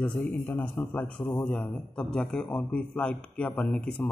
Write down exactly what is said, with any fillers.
जैसे ही international flight शुरू हो जाएगा तब जाके और भी फ़्लाइट क्या बढ़ने की संभावना